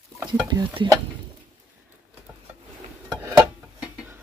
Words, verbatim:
Где пятый?